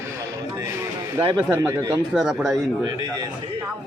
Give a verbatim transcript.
గాయప sir మాకు councillor అప్పుడు అయ్యింది.